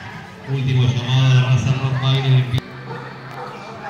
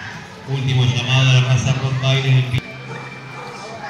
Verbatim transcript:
Últimos llamados de arrasar por baile.